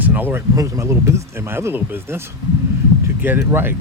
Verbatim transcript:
and all the right moves in my little business, in my other little business, to get it right.